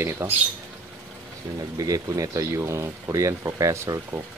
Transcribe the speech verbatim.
Nito. So, nagbigay po nito yung Korean professor ko.